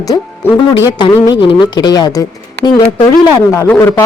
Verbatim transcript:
உங்களுடைய தனிமை இனிமே கிடையாது. நீங்க தொழிலா இருந்தாலும் ஒரு